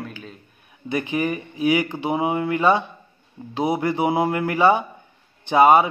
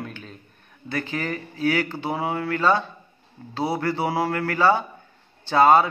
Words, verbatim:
मिले। देखिए एक दोनों में मिला, दो भी दोनों में मिला, चार